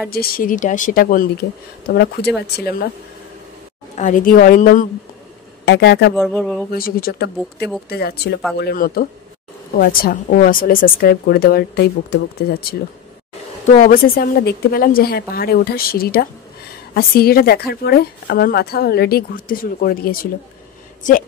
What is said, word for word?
আর যে সিঁড়িটা সেটা কোন দিকে তো আমরা খুঁজে পাচ্ছিলাম না। আর এদিকে অরিন্দম একা একা বড়বড় বড় কিছু কিছু একটা বকতে বকতে যাচ্ছিল পাগলের মতো। ও আচ্ছা, ও আসলে সাবস্ক্রাইব করে দেওয়ারটাই বকতে বকতে যাচ্ছিল। তো অবশেষে আমরা দেখতে পেলাম যে হ্যাঁ পাহাড়ে ওঠার সিঁড়িটা। আর সিঁড়িটা দেখার পরে আমার মাথা অলরেডি ঘুরতে শুরু করে দিয়েছিল যে